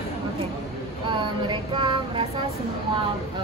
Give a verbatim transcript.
Oke, okay. uh, mereka merasa semua uh,